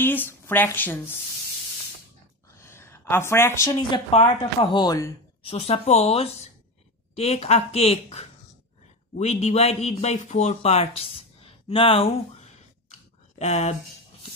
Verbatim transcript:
is fractions. A fraction is a part of a whole. So suppose take a cake. We divide it by four parts. Now uh,